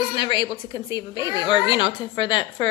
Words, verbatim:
was never able to conceive a baby, or you know, to for that for